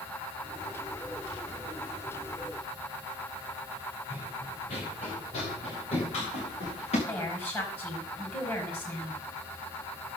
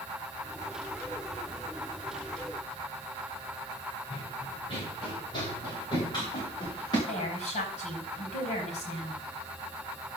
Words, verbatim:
There, I've shocked you. Into awareness now.